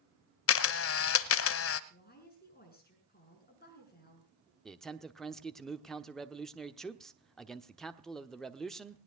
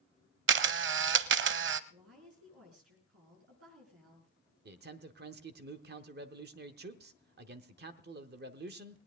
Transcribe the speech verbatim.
Why is the oyster called a bivalve? The attempt of Kerensky to move counter-revolutionary troops against the capital of the revolution